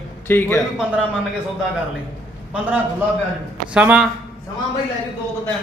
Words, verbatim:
ਠੀਕ ਹੈ, ਕੋਈ ਵੀ ਪੰਦਰਾਂ ਮੰਨ ਕੇ ਸੌਦਾ ਕਰ ਲੈ। ਪੰਦਰਾਂ ਖੁੱਲਾ ਪਿਆ ਜੀ। ਸਮਾਂ ਸਮਾਂ ਬਈ ਲੈ ਜੀ ਦੋ ਕੁ ਦਿਨ